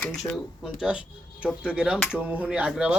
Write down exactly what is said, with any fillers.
তিনশো পঞ্চাশ চট্টগ্রাম চৌমুহনী আগ্রাবাদ